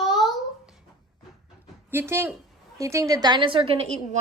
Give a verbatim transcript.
You think you think the dinosaur gonna eat one?